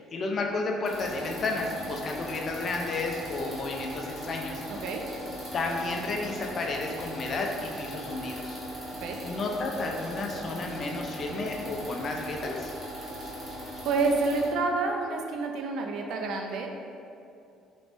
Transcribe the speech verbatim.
Y los marcos de puertas y ventanas, buscando grietas grandes o movimientos extraños. Okay. También revisa paredes con humedad y pisos hundidos. Okay. ¿Notas alguna zona menos firme o con más grietas? Pues en la entrada, una esquina tiene una grieta grande